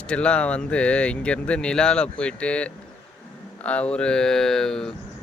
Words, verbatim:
ஃபஸ்ட்டெல்லாம் வந்து இங்கேருந்து நிலாவில் போயிட்டு ஒரு